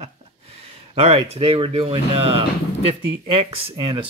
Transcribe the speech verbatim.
All right, today we're doing uh, fifty X and a